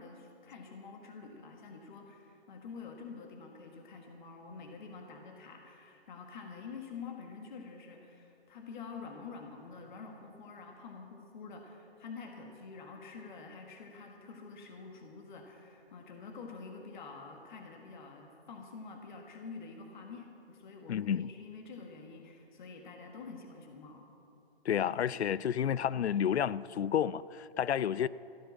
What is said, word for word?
看熊猫之旅了。像你说，呃，中国有这么多地方可以去看熊猫，我每个地方打个卡，然后看看，因为熊猫本身确实是它比较软萌软萌的，软软乎乎，然后胖胖乎乎的，憨态可掬，然后吃着还吃它的特殊的食物竹子，啊、呃，整个构成一个比较看起来比较放松啊，比较治愈的一个画面。所以我估计是因为这个原因，所以大家都很喜欢熊猫。对呀、啊，而且就是因为他们的流量足够嘛，大家有些